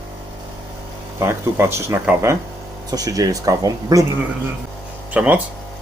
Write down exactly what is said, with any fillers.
Tak, tu patrzysz na kawę. Co się dzieje z kawą? Przemoc?